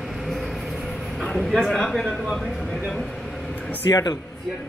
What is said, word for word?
क्या कहाँ पे रहते हो आप? सियाटल।